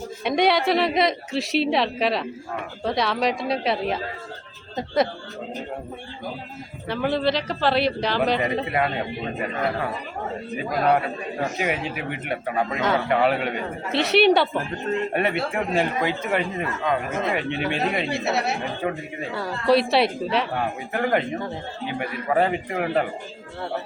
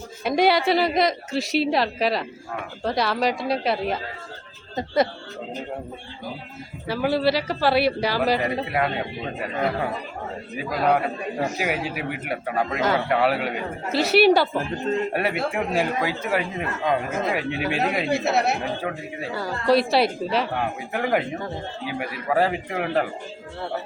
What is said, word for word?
എൻ്റെ ചാച്ചനൊക്കെ കൃഷീൻ്റെ ആൾക്കാരാണ്. അപ്പോൾ രാമേട്ടനൊക്കെ അറിയാം. നമ്മൾ ഇവരൊക്കെ പറയും രാമേട്ടൻ്റെ കൃഷിയുണ്ട്. അപ്പം അല്ല വിത്ത് കൊയ്ത്ത് കഴിഞ്ഞത് കൊയ്ത്തായിരിക്കും അല്ലേ? കൊയ്ത്തെല്ലാം കഴിഞ്ഞു. കുറെ വിത്തുകളുണ്ടല്ലോ.